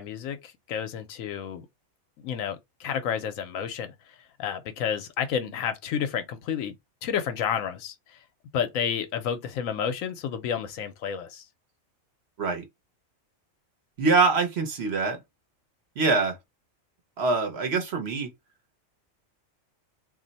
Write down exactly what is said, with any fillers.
Music goes into, you know, categorized as emotion, uh, because I can have two different completely two different genres, but they evoke the same emotion, so they'll be on the same playlist. Right. Yeah, I can see that. Yeah. Uh, I guess for me